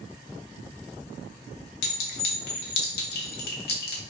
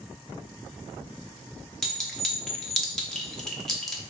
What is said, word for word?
(no speech)